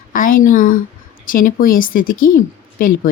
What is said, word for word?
ఆయన చనిపోయే స్థితికి వెళ్ళిపోయారు.